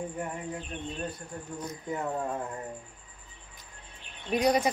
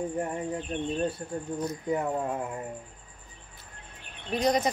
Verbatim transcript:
जाएंगे तो मिले से तो दो रुपया आ रहा है वीडियो के